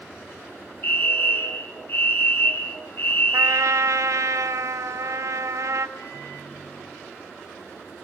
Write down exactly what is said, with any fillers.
(no speech)